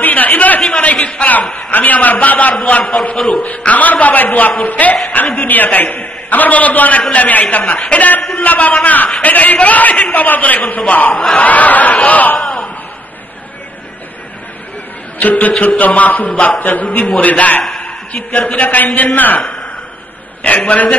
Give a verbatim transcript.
ইব্রাহিম আলাইহিস সালাম, আমি আমার বাবার দোয়ার ফলস্বরূপ, আমার বাবায় দোয়া করছে, আমি দুনিয়াতে আইছি। আমার বাবা দোয়া না করলে আমি আইতাম না। এটা আব্দুল্লাহ বাবা না, এটা ইব্রাহিম বাবা। ধরে এখন সুবহানাল্লাহ। ছোট্ট ছোট্ট মাসুম বাচ্চা যদি মরে যায় চিৎকার করে কাইন্দেন না, একবারে যে